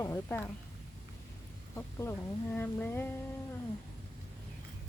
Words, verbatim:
หรือเปล่าพกหลงห้ามแล้ว